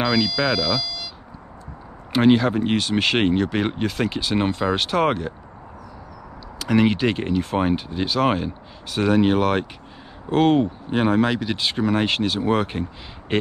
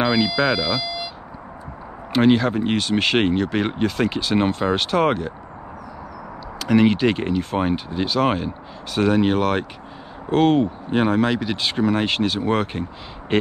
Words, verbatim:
know any better and you haven't used the machine, you'll be you think it's a non-ferrous target, and then you dig it and you find that it's iron. So then you're like, oh, you know, maybe the discrimination isn't working. It